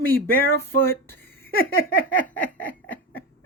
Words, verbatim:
me barefoot.